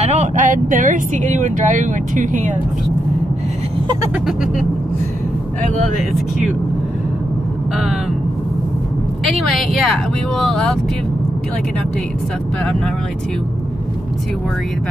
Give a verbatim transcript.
I don't, I never see anyone driving with two hands. I love it, it's cute. Um, anyway, yeah, we will, I'll give like an update and stuff, but I'm not really too, too worried about